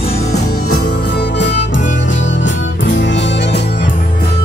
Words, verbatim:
(no speech)